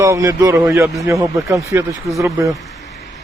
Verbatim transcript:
Недорого, я б з нього би конфеточку зробив.